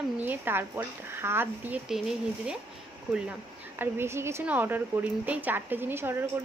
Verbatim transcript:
নিয়ে তারপর হাত দিয়ে টেনে হিঁচড়ে খুললাম। আর বেশি কিছু না অর্ডার করিনি, তাই চারটে জিনিস অর্ডার করি।